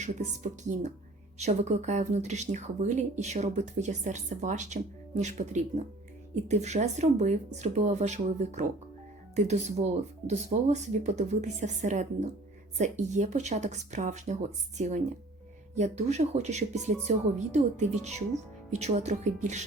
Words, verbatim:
вирішувати спокійно, що викликає внутрішні хвилі і що робить твоє серце важчим, ніж потрібно. І ти вже зробив, зробила важливий крок. Ти дозволив, дозволила собі подивитися всередину. Це і є початок справжнього зцілення. Я дуже хочу, щоб після цього відео ти відчув, відчула трохи більше